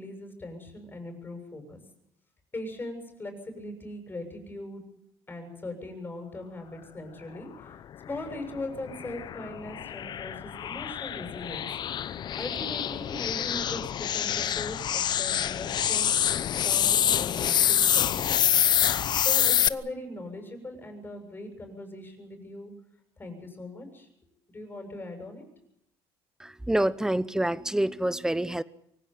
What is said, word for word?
releases tension and improve focus. Patience, flexibility, gratitude, and certain long-term habits naturally. Small rituals and self-kindness reinforces emotional resilience. Ultimately, healthy habits become the source of the inner strength, calm, and lasting fulfillment. So it's a very knowledgeable and a great conversation with you. Thank you so much. Do you want to add on it? No, thank you. Actually, it was very helpful.